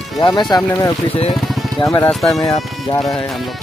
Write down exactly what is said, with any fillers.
यहाँ में सामने में ऑफिस है, यहाँ में रास्ता में आप जा रहे हैं हम लोग।